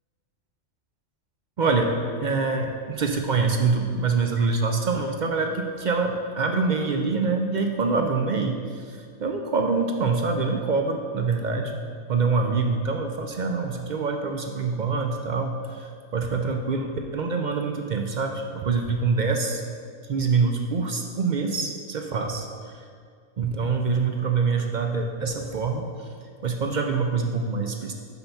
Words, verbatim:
Olha, é, não sei se você conhece muito mais ou menos a legislação, mas tem uma galera que, que ela abre o MEI ali, né? E aí quando abre o MEI, eu não cobro muito não, sabe? Eu nem cobro, na verdade. Quando é um amigo, então eu falo assim, ah não, isso aqui eu olho pra você por enquanto e tal. Pode ficar tranquilo, porque não demanda muito tempo, sabe? Uma coisa que com dez, quinze minutos por, por mês você faz. Então não vejo muito problema em ajudar dessa forma. Mas quando já vira uma coisa um pouco mais específica,